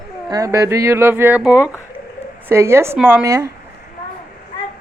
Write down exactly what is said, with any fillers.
Annabelle, do you love your book? Say yes, Mommy.